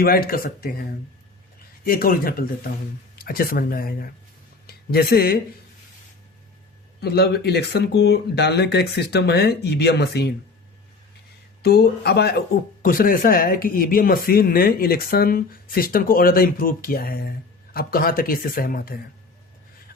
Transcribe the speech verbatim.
Divide कर सकते हैं। एक और एग्जाम्पल देता हूँ, अच्छे समझ में आएगा। जैसे मतलब इलेक्शन को डालने का एक सिस्टम है ईवीएम मशीन। तो अब क्वेश्चन ऐसा है कि ईवीएम मशीन ने इलेक्शन सिस्टम को और ज़्यादा इम्प्रूव किया है। आप कहाँ तक इससे सहमत हैं?